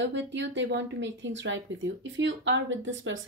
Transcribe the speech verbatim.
with you, they want to make things right with you. If you are with this person